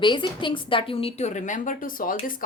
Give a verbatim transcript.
Basic things that you need to remember to solve this